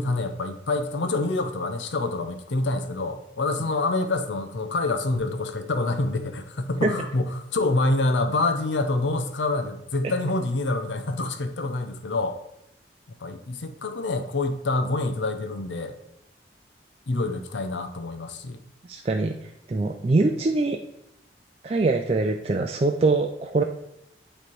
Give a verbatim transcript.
がね、やっぱいっぱい来て、もちろんニューヨークとかね、シカゴとかも行ってみたいんですけど、私そのアメリカ人の、その彼が住んでるとこしか行ったことないんで、もう超マイナーなバージニアとノースカロライナ、絶対日本人いねえだろみたいなとこしか行ったことないんですけど、やっぱりせっかくね、こういったご縁いただいてるんで、いろいろ行きたいなと思いますし。確かに、でも身内に海外の人がいるっていうのは相当心